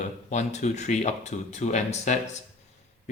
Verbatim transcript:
one, two, three up to two M sets.